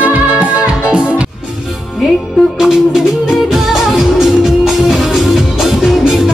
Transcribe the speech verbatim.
एक तो